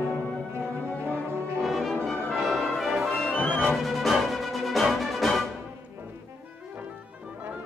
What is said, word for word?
(no speech)